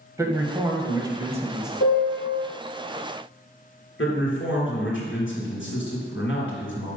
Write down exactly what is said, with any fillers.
Certain reforms in Richard Vincent insisted, certain reforms in Richard Vincent insisted were not to his mind.